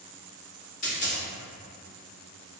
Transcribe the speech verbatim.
(no speech)